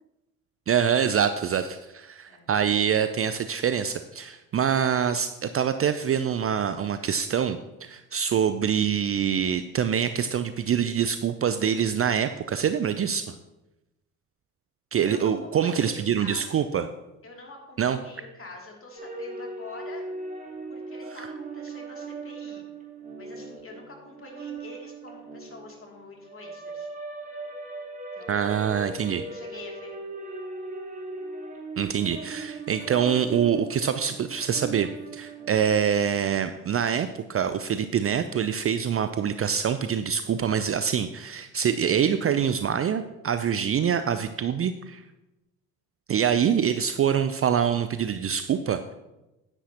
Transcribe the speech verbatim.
Aham, exato, exato. Aí é, tem essa diferença. Mas eu tava até vendo uma, uma questão sobre também a questão de pedido de desculpas deles na época. Você lembra disso? Que ele- Eu o- não como que eles acompanhei o pediram desculpa? caso. Eu não Não? acompanhei o caso. Eu tô sabendo agora porque ele tá acontecendo a C P I. Mas assim, eu nunca acompanhei eles como pessoas, como influencers. Então, Ah, não entendi. cheguei a ver. Entendi. Então, o, o que só pra você saber, é, na época, o Felipe Neto, ele fez uma publicação pedindo desculpa, mas assim, se- é ele, o Carlinhos Maia, a Virgínia, a Vitube, e aí eles foram falar no pedido de desculpa.